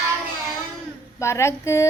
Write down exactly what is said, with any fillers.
வடக்கு